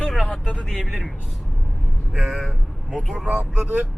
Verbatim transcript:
Motor rahatladı diyebilir miyiz? Ee, motor rahatladı.